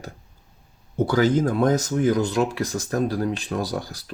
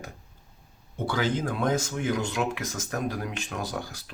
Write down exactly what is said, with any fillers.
Україна має свої розробки систем динамічного захисту.